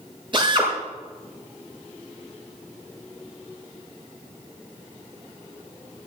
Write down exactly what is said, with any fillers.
(no speech)